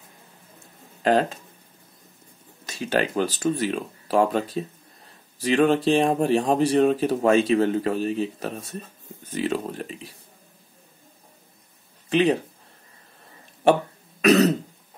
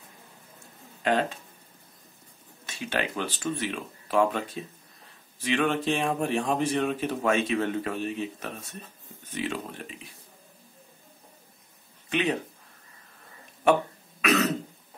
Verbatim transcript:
At theta equals to zero. तो आप रखिए जीरो रखिए यहाँ पर, यहाँ भी जीरो रखिए, तो वाई की वैल्यू क्या हो जाएगी, एक तरह से जीरो हो जाएगी। क्लियर। अब